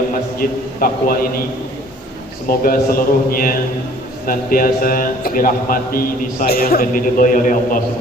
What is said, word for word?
Masjid Taqwa ini, semoga seluruhnya senantiasa dirahmati, disayang dan diridhoi oleh Allah.